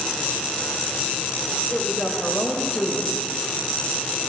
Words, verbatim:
It was a heroic deed.